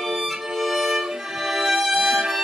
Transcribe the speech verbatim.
(no speech)